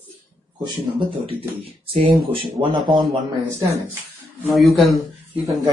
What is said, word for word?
Question number thirty-three. Same question. one upon one minus tan x. Now you can you can